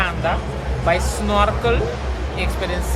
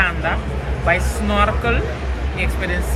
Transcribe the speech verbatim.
anda by snorkel experience